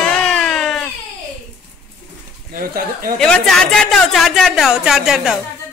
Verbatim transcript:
এবার চার্জার দাও চার্জার দাও চার্জার দাও